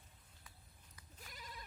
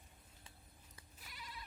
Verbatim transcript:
(no speech)